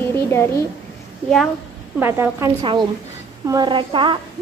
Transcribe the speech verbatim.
diri dari yang membatalkan saum. Mereka